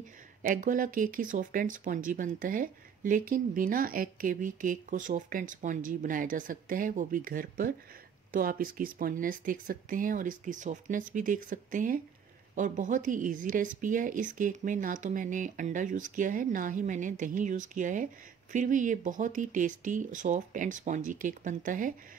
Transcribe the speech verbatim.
Egg वाला cake he soft and spongy बनता है, लेकिन बिना एग के भी केक को सॉफ्ट एंड स्पॉन्जी बनाया जा सकता है, वो भी घर पर। तो आप इसकी स्पॉन्जनेस देख सकते हैं और इसकी सॉफ्टनेस भी देख सकते हैं। और बहुत ही इजी रेसिपी है। इस केक में ना तो मैंने अंडा यूज़ किया है, ना ही मैंने दही यूज़ किया है, फिर भी ये बहुत ही tasty soft and spongy cake बनता है।